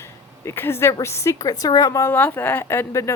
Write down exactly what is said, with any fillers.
because there were secrets around my life that I hadn't been